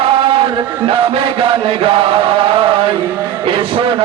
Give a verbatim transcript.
নামে গান গাই এসো